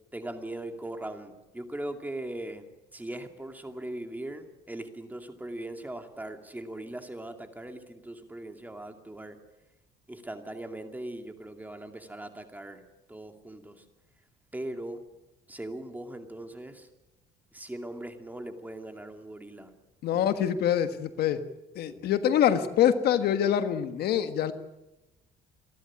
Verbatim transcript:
tengan miedo y corran. Yo creo que si es por sobrevivir, el instinto de supervivencia va a estar. Si el gorila se va a atacar, el instinto de supervivencia va a actuar instantáneamente y yo creo que van a empezar a atacar todos juntos. Pero, según vos entonces, cien hombres no le pueden ganar a un gorila. No, sí se puede, sí se puede. Eh, yo tengo la respuesta, yo ya la ruminé, ya